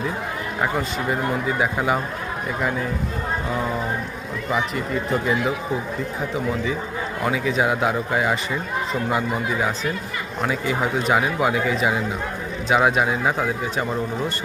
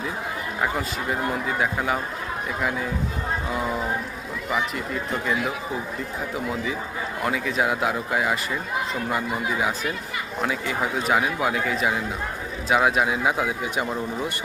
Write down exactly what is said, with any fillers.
এখন শিবের মন্দির দেখালাম। এখানে প্রাচী তীর্থকেন্দ্র, খুব বিখ্যাত মন্দির। অনেকে যারা দ্বারকায় আসেন, সোমনাথ মন্দিরে আসেন, অনেকেই হয়তো জানেন বা অনেকেই জানেন না। যারা জানেন না তাদের কাছে আমার অনুরোধ,